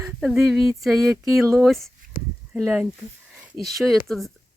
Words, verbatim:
Дивіться, який лось. Гляньте. І що я тут